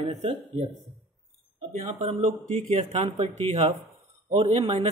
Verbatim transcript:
Minus x. अब यहाँ पर हम लोग टी के स्थान पर टी हाफ और एम माइनस